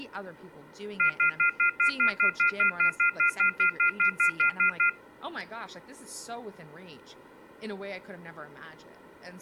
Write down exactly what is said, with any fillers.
see other people doing it, and I'm seeing my coach Jim run a like seven-figure agency, and I'm like, oh my gosh, like this is so within reach in a way I could have never imagined. And